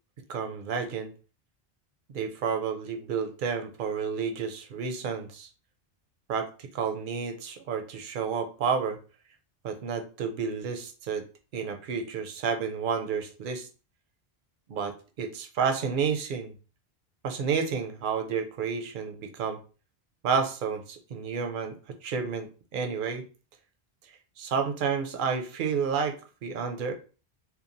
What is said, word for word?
become legend. They probably built them for religious reasons, practical needs, or to show off power, but not to be listed in a future Seven Wonders list. But it's fascinating, fascinating how their creation become milestones in human achievement anyway. Sometimes I feel like we underestimate